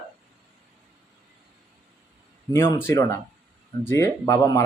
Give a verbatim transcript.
নিয়ম ছিল না যে বাবা মারা